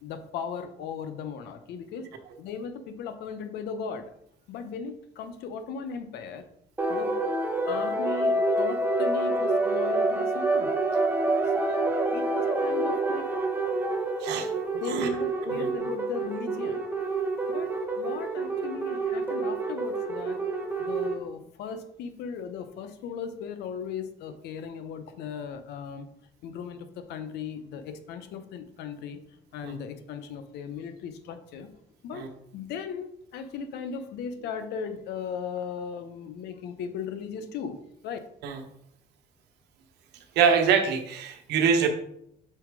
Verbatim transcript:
the power over the monarchy because they were the people appointed by the god. But when it comes to Ottoman Empire, the army totally was followed by Sultan. So it was a kind of like they were clear about the religion. But what actually happened afterwards that the first people, the first rulers were always uh, caring about the um, improvement of the country, the expansion of the country, and the expansion of their military structure. But then actually kind of they started uh, making people religious too, right? Yeah, exactly. You raised a